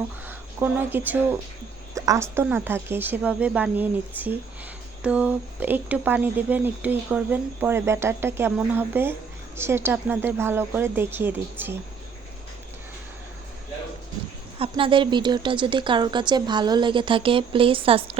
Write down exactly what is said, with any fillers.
কোনো কিছু আস্ত না থাকে সেভাবে বানিয়ে নিচ্ছি। তো একটু পানি দিবেন, একটু ই করবেন, পরে ব্যাটারটা কেমন হবে সেটা আপনাদের ভালো করে দেখিয়ে দিচ্ছি। আপনাদের ভিডিওটা যদি কারোর কাছে ভালো লেগে থাকে প্লিজ সাবস্ক্রাইব